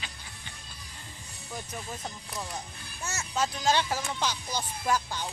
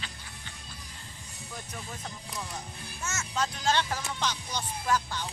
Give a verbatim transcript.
Bojoku semprol. Padahal kalau numpak close bak tau.